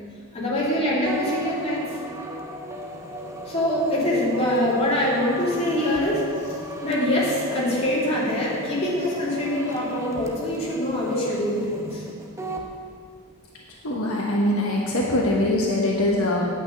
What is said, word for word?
Otherwise, you will end up missing your plans. So, it is uh, what I want to say here is that yes, constraints are there. Keeping this constraint in your account also, you should know how to schedule things. Oh, I, I mean, I accept whatever you said. It is uh,